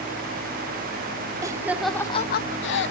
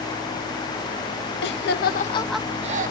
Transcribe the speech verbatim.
(no speech)